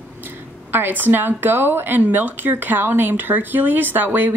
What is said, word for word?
Alright, so now go and milk your cow named Hercules. That way we